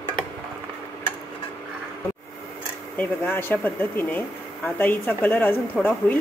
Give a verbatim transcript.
हे बघा अशा पद्धतीने आता हिचा कलर अजून थोडा होईल